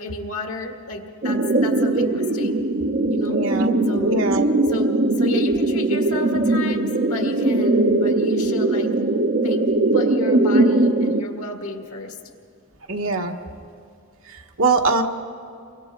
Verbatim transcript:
any water, like that's that's a big mistake, you know. Yeah, So yeah. so so yeah, you can treat yourself at times, but you can but you should like think put your body and your well being first. Yeah. Well, um,